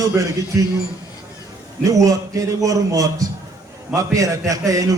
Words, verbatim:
Berekitinu ni work kede wormot mapera taka enu